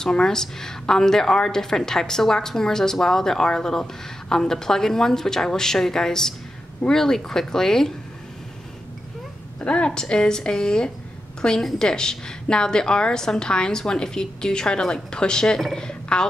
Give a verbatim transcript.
warmers. Um, there are different types of wax warmers as well. There are little um, the plug-in ones, which I will show you guys really quickly. That is a clean dish. Now there are some times when if you do try to like push it out